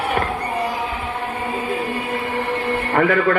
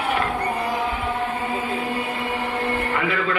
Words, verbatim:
అందరూ కూడా